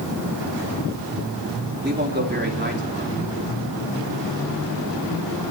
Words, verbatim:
We won't go very high tonight.